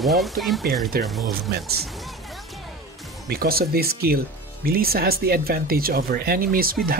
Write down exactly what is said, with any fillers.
wall to impair their movements. Because of this skill, Melissa has the advantage over enemies with